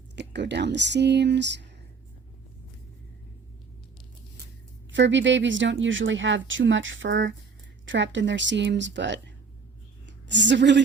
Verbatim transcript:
Go down the seams. Furby babies don't usually have too much fur trapped in their seams, but this is a really